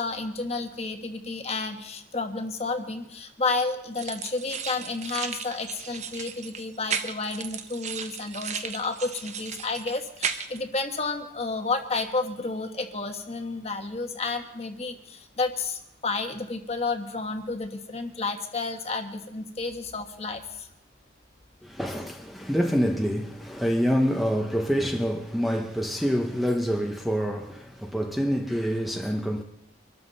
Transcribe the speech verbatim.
uh, internal creativity and problem solving, while the luxury can enhance the external creativity by providing the tools and also the opportunities. I guess it depends on uh, what type of growth a person values, and maybe that's why the people are drawn to the different lifestyles at different stages of life. Definitely, a young uh, professional might pursue luxury for opportunities and con-